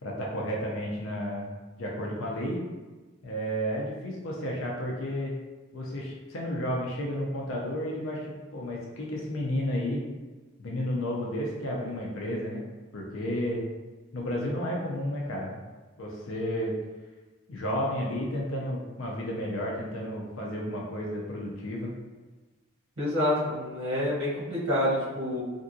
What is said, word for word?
para estar corretamente na, de acordo com a lei. É, é difícil você achar porque você, sendo jovem, chega no contador e ele vai tipo, pô, mas o que que esse menino aí, menino novo desse, que abre uma empresa, né? Porque no Brasil não é comum, né, cara? Você, jovem ali, tentando uma vida melhor, tentando fazer alguma coisa produtiva. Exato, é bem complicado, tipo,